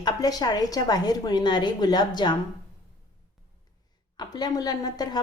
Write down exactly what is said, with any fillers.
आपल्या शाळेच्या बाहेर मिळणारे गुलाबजाम. आपल्या मुलांना तर हा